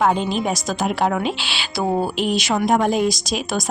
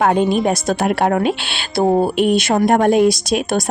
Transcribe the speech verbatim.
পারেনি ব্যস্ততার কারণে। তো এই সন্ধ্যাবেলা এসছে, তো